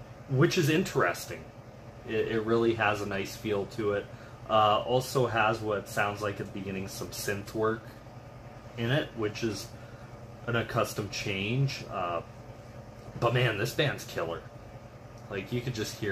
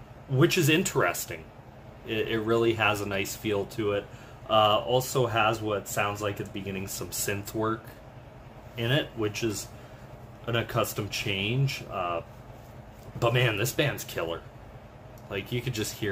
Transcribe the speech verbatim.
which is interesting. It, it really has a nice feel to it. Uh, also has what sounds like at the beginning some synth work in it, which is an accustomed change. Uh, but man, this band's killer. Like, you could just hear